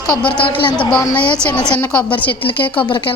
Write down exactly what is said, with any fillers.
కొబ్బరి తోటలు ఎంత బాగున్నాయో, చిన్న చిన్న కొబ్బరి చెట్లకే కొబ్బరికాయలు